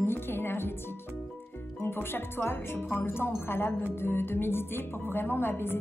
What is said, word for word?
unique et énergétique. Donc pour chaque toile, je prends le temps au préalable de, de méditer pour vraiment m'apaiser.